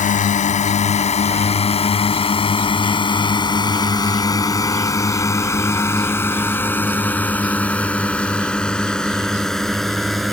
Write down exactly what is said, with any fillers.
(no speech)